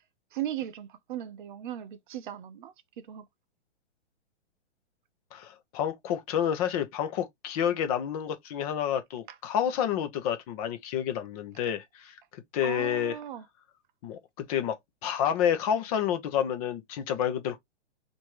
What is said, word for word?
분위기를 좀 바꾸는 데 영향을 미치지 않았나 싶기도 하고. 방콕 저는 사실 방콕 기억에 남는 것 중에 하나가 또 카오산 로드가 좀 많이 기억에 남는데 그때 아. 뭐 그때 막 밤에 카오산 로드 가면은 진짜 말 그대로